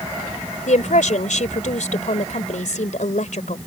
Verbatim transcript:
The impression she produced upon the company seemed electrical.